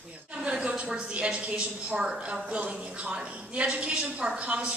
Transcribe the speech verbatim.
I'm going to go towards the education part of building the economy. The education part comes